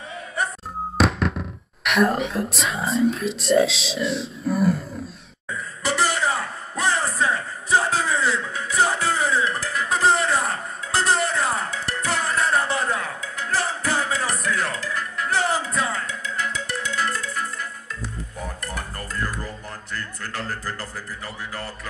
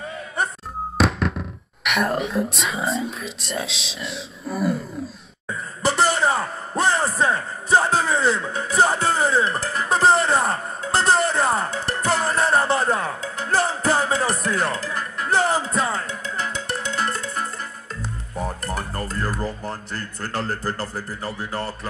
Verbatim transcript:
Helga time protection. Mm. Babera, where's Canı verim, canı verim. Babera, babera. From another mother. Long time I don't see you. Long time. Bad man, now we are romantic. We no lippin', no flippin', now we no clap.